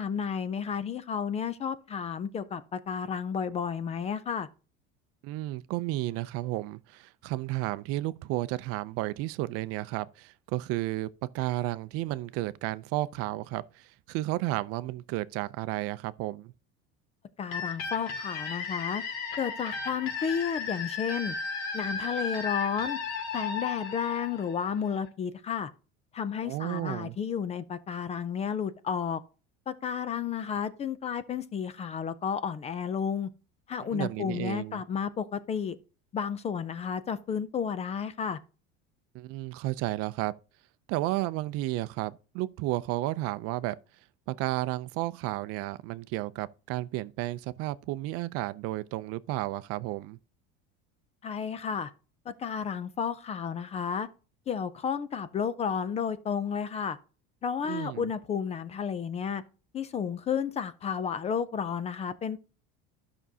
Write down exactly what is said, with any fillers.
ถามไหนไหมคะที่เขาเนี่ยชอบถามเกี่ยวกับปะการังบ่อยๆไหมอะค่ะอืมก็มีนะครับผมคำถามที่ลูกทัวร์จะถามบ่อยที่สุดเลยเนี่ยครับก็คือปะการังที่มันเกิดการฟอกขาวครับคือเขาถามว่ามันเกิดจากอะไรอะครับผมปะการังฟอกขาวนะคะเกิดจากความเครียดอย่างเช่นน้ำทะเลร้อนแสงแดดแรงหรือว่ามลพิษค่ะทำให้โอ้สาหร่ายที่อยู่ในปะการังเนี่ยหลุดออกปะการังนะคะจึงกลายเป็นสีขาวแล้วก็อ่อนแอลงถ้าอุณหแบบนี้ภูมิเนี่ยนี่เองกลับมาปกติบางส่วนนะคะจะฟื้นตัวได้ค่ะ อืมเข้าใจแล้วครับแต่ว่าบางทีอะครับลูกทัวร์เขาก็ถามว่าแบบปะการังฟอกขาวเนี่ยมันเกี่ยวกับการเปลี่ยนแปลงสภาพภูมิอากาศโดยตรงหรือเปล่าอะครับผมใช่ค่ะปะการังฟอกขาวนะคะเกี่ยวข้องกับโลกร้อนโดยตรงเลยค่ะเพราะว่าอืมอุณหภูมิน้ำทะเลเนี่ยที่สูงขึ้นจากภาวะโลกร้อนนะคะเป็น